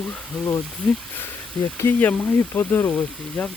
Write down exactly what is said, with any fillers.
Лодзі, який я маю по дорозі. Я